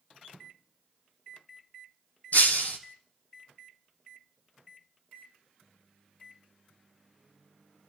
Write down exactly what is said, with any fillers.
(no speech)